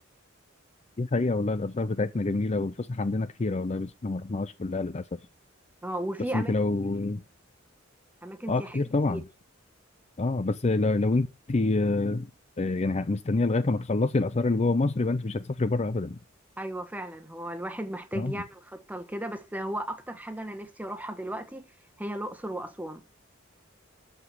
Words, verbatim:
دي حقيقة والله، الآثار بتاعتنا جميلة والفسح عندنا كتيرة والله، بس احنا ما رحناهاش كلها للأسف. اه، وفي بس انت اماكن لو سياحيه، اماكن اه سياحيه كتير طبعا. كتير. اه بس لو, لو انت آه، آه، يعني مستنية لغاية ما تخلصي الآثار اللي جوه مصر، يبقى انت مش هتسافري بره أبدا. ايوه فعلا، هو الواحد محتاج اه يعمل خطه لكده، بس هو اكتر حاجه انا نفسي اروحها دلوقتي هي الاقصر واسوان.